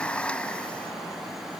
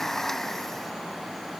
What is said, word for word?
(no speech)